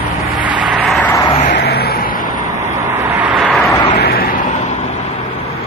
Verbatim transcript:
(no speech)